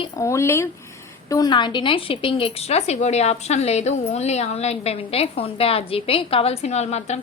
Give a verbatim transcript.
Only two ninety nine shipping extra COD option లేదు. Only online పేమెంటే, PhonePe ఆ GPay. కావాల్సిన వాళ్ళు మాత్రం